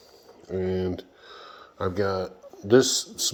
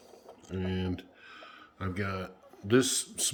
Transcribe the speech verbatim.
And I've got this